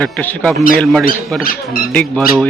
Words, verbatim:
ट्रॅक्टरचे काम मेल माडीस पर डिग भरो